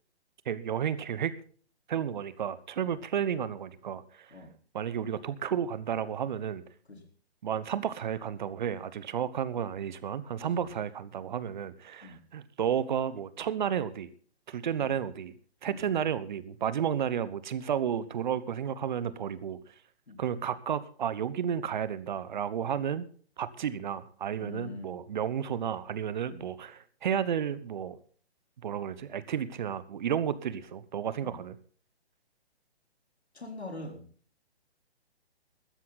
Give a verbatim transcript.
계- 여행 계획 세우는 거니까 트래블 플래닝 하는 거니까 어, 만약에 우리가 도쿄로 간다라고 하면은 그지. 뭐 한 삼 박 사 일 간다고 해. 아직 정확한 건 아니지만 한 삼 박 사 일 간다고 하면은 음, 너가 뭐 첫날엔 어디, 둘째 날엔 어디, 셋째 날엔 어디, 뭐 마지막 날이야 뭐 짐 싸고 돌아올 거 생각하면은 버리고 음, 그러면 각각 아 여기는 가야 된다라고 하는 밥집이나 아니면은 음, 뭐 명소나 아니면은 뭐 해야 될 뭐 뭐라 그러지? 액티비티나 뭐 이런 것들이 있어. 너가 어. 생각하는. 첫날은